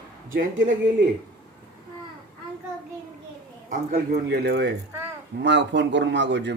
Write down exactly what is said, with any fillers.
जयंतीला गेली? अंकल घेऊन गेले होय. माग फोन करून मागव